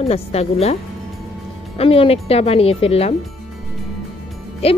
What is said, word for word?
নাস্তাগুলা আমি অনেকটা বানিয়ে ফেললাম।